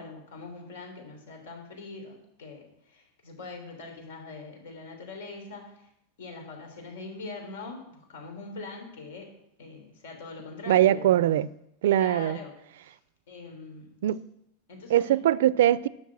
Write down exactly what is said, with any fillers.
buscamos un plan que no sea tan frío, que, que se pueda disfrutar quizás de, de la naturaleza, y en las vacaciones de invierno buscamos un plan que eh, sea todo lo contrario. Vaya acorde, claro. Claro. Eh, no, entonces, eso es porque ustedes